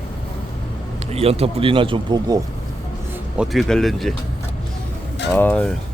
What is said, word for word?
연탄불이나 좀 보고 어떻게 될는지. 아유.